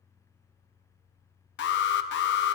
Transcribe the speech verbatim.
(no speech)